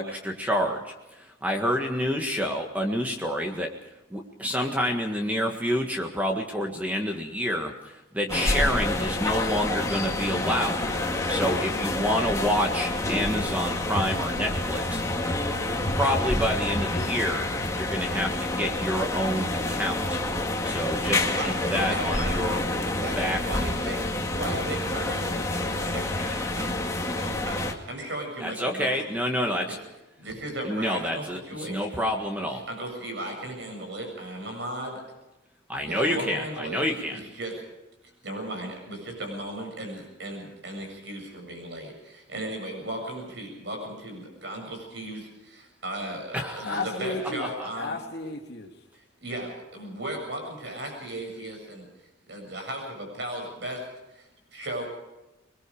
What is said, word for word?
extra charge. I heard a news show, a news story that sometime in the near future, probably towards the end of the year, that sharing is no longer going to be allowed. So if you want to watch Amazon Prime or Netflix, probably by the end of the year, you're going to have to get your own account. So just keep that on your back. That's okay. No, no, no. That's, no, that's a, it's no problem at all. I know you can. I know you can. Never mind. It was just a moment and and an excuse for being late. And anyway, welcome to welcome to Uncle Steve's uh, the best show. Ask the Atheist. Yeah, we're, welcome to Ask the Atheist and, and the House of Appel's best show